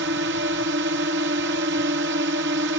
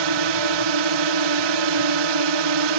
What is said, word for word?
(no speech)